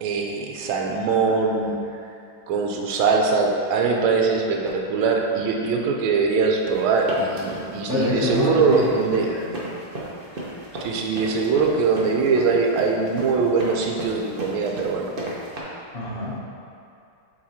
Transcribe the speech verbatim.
eh, salmón con su salsa, a mí me parece espectacular y yo, yo creo que deberías probar y, y, y de seguro donde, sí, sí, de seguro que donde vives hay, hay muy buenos sitios de comida peruana.